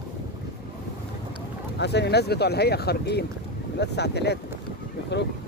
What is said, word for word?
عشان الناس بتوع الهيئة خارجين دلوقتي الساعة تلاتة يخرجوا.